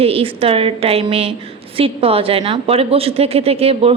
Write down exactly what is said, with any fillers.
ইফতার টাইমে সিট পাওয়া যায় না, পরে বসে থেকে থেকে বোর